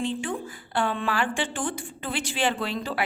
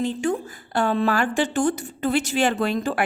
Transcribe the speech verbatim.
need to uh, mark the tooth to which we are going to